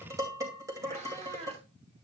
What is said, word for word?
(no speech)